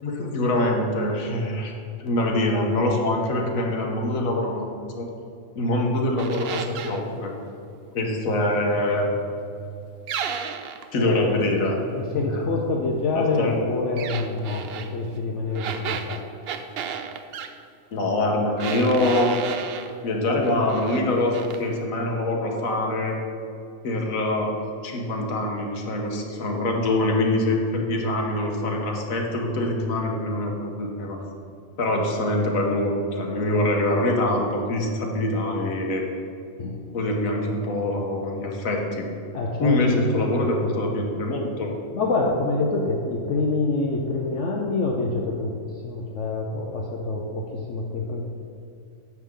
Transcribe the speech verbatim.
Sicuramente, eh, da vedere, non lo so, anche perché cambierà il mondo del lavoro abbastanza il mondo del lavoro cosa ti offre. Questo è si dovrà vedere. E sei disposto a viaggiare Perché oppure no, preferisci rimanere dove sei stato? No, guarda, io viaggiare ma l'unica cosa che semmai non lo vorrò fare per cinquanta anni, cioè questi sono ancora giovane, quindi se per dieci anni devo fare trasferte tutte le settimane per me non è un problema. Però giustamente poi uno, cioè, io vorrei arrivare a un'età, un po' più di stabilità e Mh. godermi anche un po' gli affetti. Eh Tu invece il certo. tuo lavoro ti ha portato a viaggiare molto. Ma guarda, come hai detto te, i primi, i primi anni ho viaggiato tantissimo, cioè ho passato pochissimo tempo in